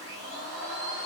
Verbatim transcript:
(no speech)